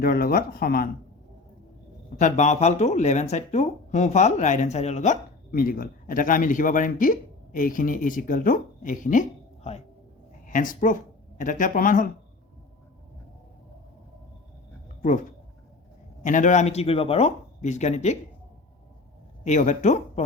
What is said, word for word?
ৰ লগত সমান অৰ্থাৎ বাওঁফালটো লেফ্ট হেণ্ড সাইডটো সোঁফাল ৰাইট হেণ্ড সাইডৰ লগত মিলি গ'ল এটাকে আমি লিখিব পাৰিম কি এইখিনি ইজ ইকুৱেল টু এইখিনি হয় হেন্স প্ৰুফ এটাকে প্ৰমাণ হ'ল প্ৰুফ এনেদৰে আমি কি কৰিব পাৰোঁ বীজগাণিতিক এই অভেদটো